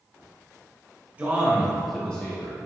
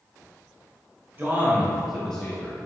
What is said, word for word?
"John," said the sailor.